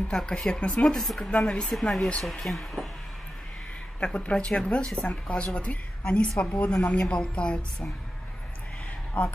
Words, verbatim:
Так эффектно смотрится, когда она висит на вешалке. Так вот про Чек Вэлл сейчас я вам покажу. Вот они свободно на мне болтаются.